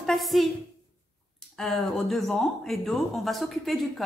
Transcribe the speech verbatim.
passer euh, au devant et dos, on va s'occuper du corps.